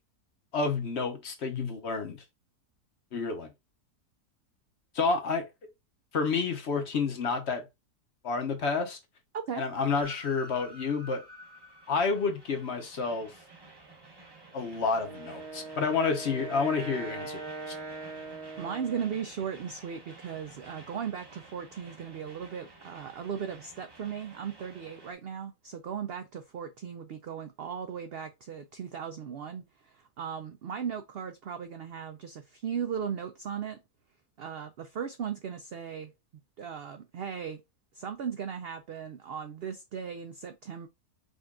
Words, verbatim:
of notes that you've learned through your life. So I, for me, fourteen's not that far in the past. Okay. And I'm, I'm not sure about you, but I would give myself a lot of notes. But I want to see. I want to hear your answer first. Mine's gonna be short and sweet because uh, going back to fourteen is gonna be a little bit, uh, a little bit of a step for me. I'm thirty-eight right now, so going back to fourteen would be going all the way back to two thousand one. Um, my note card's probably gonna have just a few little notes on it. Uh, the first one's gonna say, uh, "Hey, something's gonna happen on this day in September."